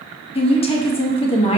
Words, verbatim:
Can you take us in for the night?